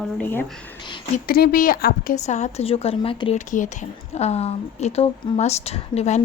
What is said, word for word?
ठीक है। जितने भी आपके साथ जो कर्मा क्रिएट किए थे, आ, ये तो मस्ट डिवाइन